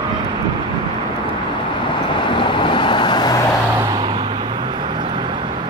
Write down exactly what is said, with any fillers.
(no speech)